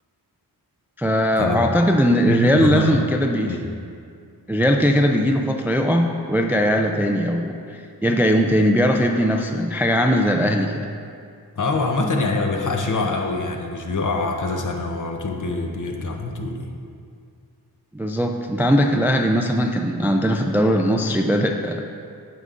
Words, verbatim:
فاعتقد ان الريال لازم كده بي... الريال كده كده بيجيله فتره يقع ويرجع يعلى تاني، او يرجع يقوم تاني، بيعرف يبني نفسه، يعني حاجه عامل زي الاهلي كده. اه هو عامة يعني ما بيلحقش يقع قوي، يعني مش بيقع كذا سنة، هو على طول بي... بيرجع على طول يعني. بالظبط، انت عندك الاهلي مثلا كان عندنا في الدوري المصري بادئ